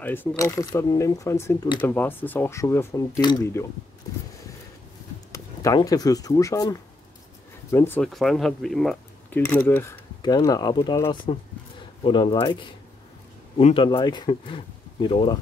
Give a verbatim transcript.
Eisen drauf, was da daneben gefallen sind. Und dann war es das auch schon wieder von dem Video. Danke fürs Zuschauen. Wenn es euch gefallen hat, wie immer, gilt natürlich gerne ein Abo da lassen oder ein Like und ein Like, nicht oder.